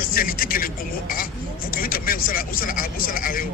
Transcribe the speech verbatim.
Christianité que le Congo a, vous connaissez même ça là, où ça là, où ça là.